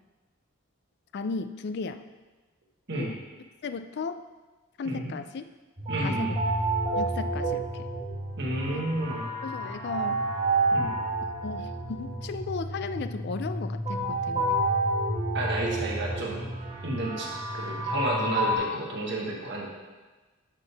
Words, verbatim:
아니, 두 개야. 음, 일 세부터 삼 음, 세까지, 음, 사 세부터 육 세까지 이렇게. 음, 그래서 애가 음. 어, 친구 사귀는 게 좀 어려운 것 같아, 그것 때문에. 아, 나이 차이가 좀 있는 치- 그 형아 누나들도 있고 동생도 있고 하니까.